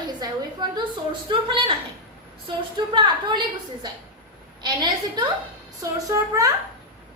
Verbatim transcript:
যায় ৱেভফৰ্মটো সোৰ্সটোৰ ফালে নাহে সোৰ্সটোৰ পৰা আঁতৰলৈ গুচি যায় এনাৰ্জিটো সোৰ্সৰ পৰা